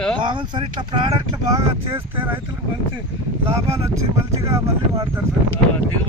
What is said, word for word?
బాగుంది సార్. ఇట్లా ప్రోడక్ట్లు బాగా చేస్తే రైతులకు మంచి లాభాలు వచ్చి మంచిగా మళ్ళీ వాడతారు సార్.